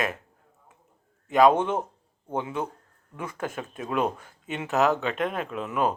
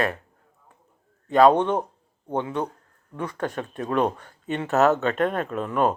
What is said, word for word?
ಯಾವುದೋ ಒಂದು ದುಷ್ಟಶಕ್ತಿಗಳು ಇಂತಹ ಘಟನೆಗಳನ್ನು